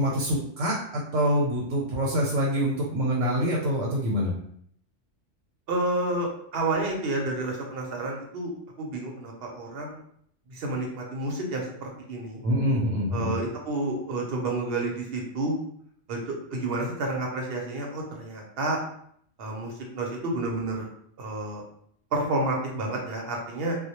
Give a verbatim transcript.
Otomatis suka atau butuh proses lagi untuk mengenali atau atau gimana? Eee, awalnya itu ya dari rasa penasaran itu aku bingung kenapa orang bisa menikmati musik yang seperti ini, Mhm mhm eee, mhm. itu aku, eee, coba ngegali di situ, eee, co gimana sih cara ngapresiasinya, oh ternyata, eee, musik noise itu bener-bener, eee, performatif banget ya artinya